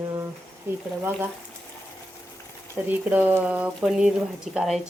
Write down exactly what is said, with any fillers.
इकडं बघा, तर इकडं पनीर भाजी करायची.